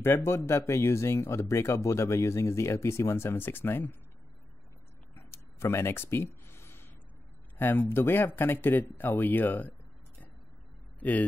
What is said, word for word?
breadboard that we're using, or the breakout board that we're using, is the L P C one seven six nine from N X P. And the way I've connected it over here is